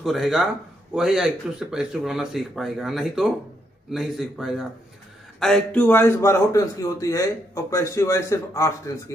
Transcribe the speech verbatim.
को रहेगा वही एक्टिव से पैसिव बनाना सीख पाएगा, नहीं तो नहीं सीख पाएगा। एक्टिव वॉइस बारह टेंस की होती है और पैसिव वॉइस सिर्फ आठ टेंस की।